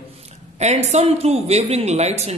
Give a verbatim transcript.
and some through wavering lights and